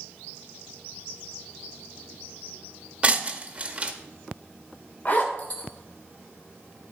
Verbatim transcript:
(no speech)